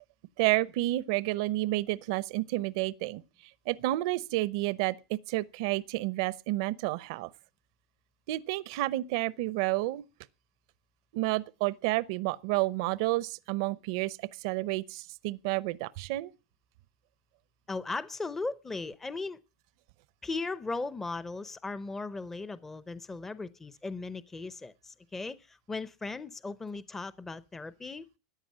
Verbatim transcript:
Therapy regularly made it less intimidating. It normalized the idea that it's okay to invest in mental health. Do you think having therapy role mod- or therapy mo- role models among peers accelerates stigma reduction? Oh, absolutely. I mean, peer role models are more relatable than celebrities in many cases, okay? When friends openly talk about therapy,